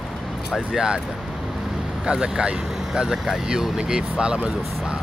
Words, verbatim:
Rapaziada, casa caiu, casa caiu, ninguém fala, mas eu falo.